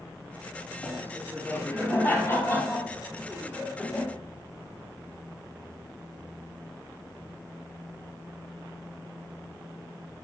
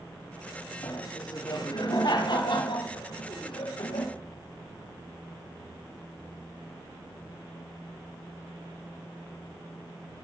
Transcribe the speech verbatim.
(no speech)